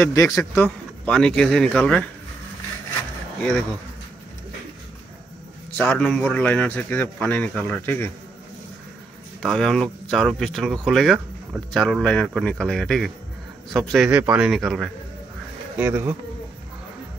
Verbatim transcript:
देख सकते हो पानी कैसे निकल रहा है। ये देखो चार नंबर लाइनर से कैसे पानी निकल रहा है। ठीक है, तो अभी हम लोग चारों पिस्टन को खोलेगा और चारों लाइनर को निकालेगा। ठीक है, सबसे ऐसे पानी निकल रहा है। ये देखो